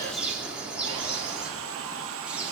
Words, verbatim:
(no speech)